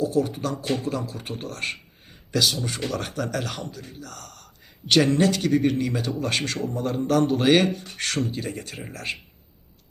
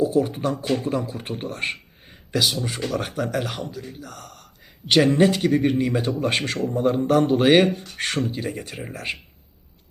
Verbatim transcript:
O korkudan, korkudan kurtuldular. Ve sonuç olaraktan elhamdülillah cennet gibi bir nimete ulaşmış olmalarından dolayı şunu dile getirirler.